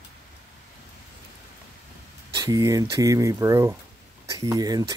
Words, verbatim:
T N T me, bro. T N T.